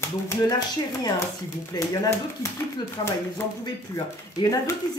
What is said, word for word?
Donc ne lâchez rien, s'il vous plaît. Il y en a d'autres qui quittent le travail, ils n'en pouvaient plus. Hein. Et il y en a d'autres qui